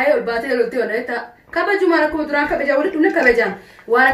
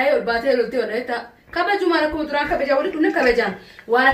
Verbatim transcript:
ayo batero teo neta kabaju mara ko duran kabeja wori tunne kabejan wara